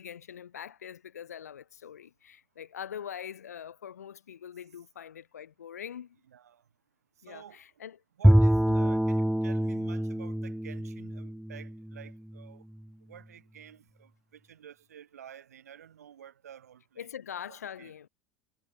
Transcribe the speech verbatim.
Genshin Impact is because I love its story. Like otherwise, uh, for most people, they do find it quite boring. Yeah. Yeah, So, and what is? Uh, can you tell me much about the Genshin Impact? Like, uh, what a game, uh, which industry it lies in? I don't know what the role it's a playing uh, gacha game. game.